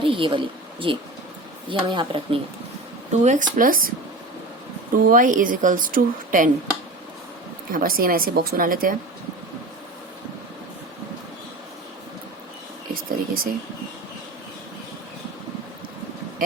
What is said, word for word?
ये वाली ये ये हमें यहाँ पे रखनी है। To x plus two Y is equals to ten. यहाँ पर सेम ऐसे बॉक्स बना लेते हैं इस तरीके से।